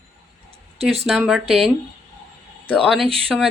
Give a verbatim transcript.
Tips number ten. তো অনেক সময়